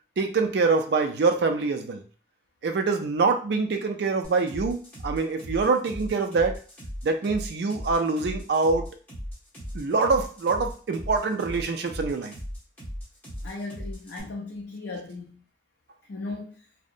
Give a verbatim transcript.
taken care of by your family as well. If it is not being taken care of by you, I mean, if you're not taking care of that, that means you are losing out lot of lot of important relationships in your life. I agree. I completely agree. You know,